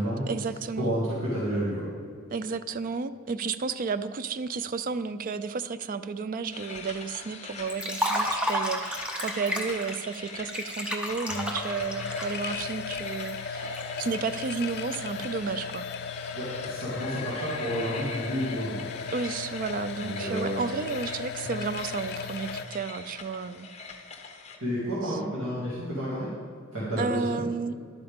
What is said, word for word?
Exactement. pour un truc que tu as déjà vu, quoi. Exactement et puis je pense qu'il y a beaucoup de films qui se ressemblent donc heu, des fois, c'est vrai que c'est un peu dommage de d'aller au ciné pour, heu, ouais, comme tu dis, tu payes, heu, quand tu es ado, heu, ça fait presque trente euros donc heu, pour aller voir un film que qui n'est pas très innovant, c'est un peu dommage, quoi. Ouais, ça commence à faire cher pour avoir un film qui est innovant. Oui, voilà donc Donc heu, ouais, en vrai, heu heu, je dirais que c'est vraiment ça mon premier critère, heu, tu vois, heu C'est quoi, par exemple, le dernier film que tu as regardé? Enfin, que tu as apprécié? Hem